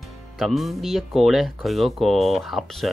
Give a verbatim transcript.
咁呢一個咧，佢嗰個盒上